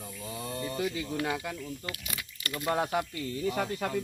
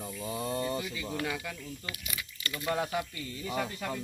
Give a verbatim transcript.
Allah, itu digunakan untuk gembala sapi. Ini sapi-sapi